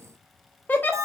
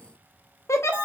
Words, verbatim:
(no speech)